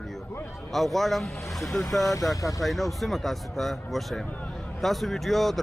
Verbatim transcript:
او غواړم چې دلته د کارتاینو سیمه تاسو ته وښیم. تاسو ویډیو